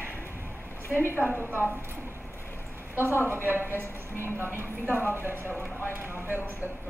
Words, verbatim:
Se, mitä tota, tasa-arvotiedon keskus Minna, mitä varten se on aikanaan perustettu,